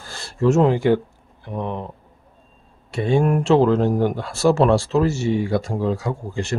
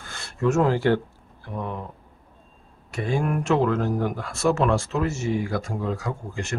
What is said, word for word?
요즘 이렇게 어 개인적으로 이런 서버나 스토리지 같은 걸 갖고 계시는